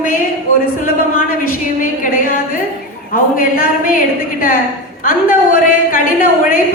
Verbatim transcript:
ஒரு சுலபமான விஷயமே கிடையாது. அவங்க எல்லாருமே எடுத்துக்கிட்ட அந்த ஒரு கடின உழைப்பு